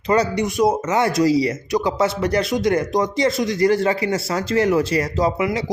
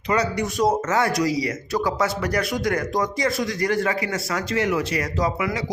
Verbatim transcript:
થોડાક દિવસો રાહ જોઈએ. જો કપાસ બજાર સુધરે તો અત્યાર સુધી ધીરજ રાખીને સાચવેલો છે તો આપણને